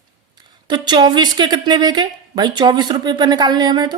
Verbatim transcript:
तो चौबीस के कितने बेगे भाई, चौबीस रुपए पर निकालने हमें तो